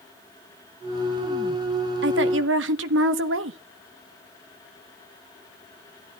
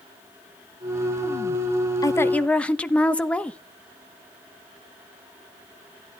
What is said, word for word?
I thought you were a hundred miles away.